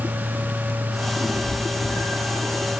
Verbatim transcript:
(no speech)